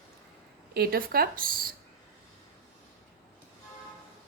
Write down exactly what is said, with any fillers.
Eight of Cups,